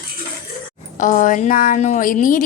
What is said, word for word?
ನಾನು ನೀರು